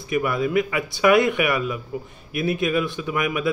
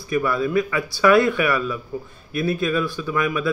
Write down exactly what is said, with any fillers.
उसके बारे में अच्छा ही ख्याल रखो। यानी कि अगर उसने तुम्हारी मदद